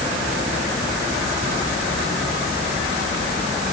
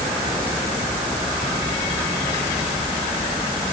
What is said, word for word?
(no speech)